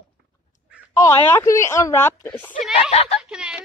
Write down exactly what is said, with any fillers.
Oh, I actually unwrapped this. Can I? Can I?